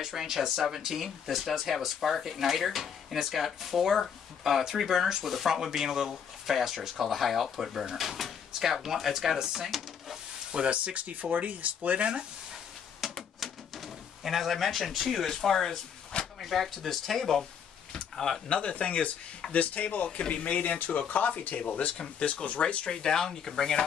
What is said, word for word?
This range has seventeen. This does have a spark igniter, and it's got four, uh, three burners, with the front one being a little faster. It's called a high output burner. It's got one. It's got a sink with a sixty forty split in it. And as I mentioned too, as far as coming back to this table, uh, another thing is this table can be made into a coffee table. This can this goes right straight down. You can bring it up